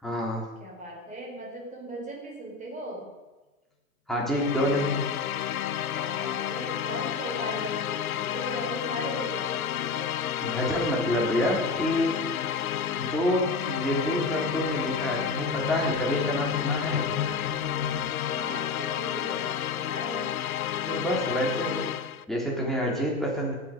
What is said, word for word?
हाँ। क्या बात है! मतलब तुम भजन भी सुनते हो? हाँ जी, क्यों नहीं? अरे बहुत अ, मुझे तो लगता है सारे भजन सुनते हो। भजन मतलब यह कि जो निर्गुण शब्दों में लिखा है, वो पता है, कभी का नाम सुना है? नहीं, नहीं सुना है। तो बस वैसे ही, जैसे तुम्हें अरिजीत पसंद है,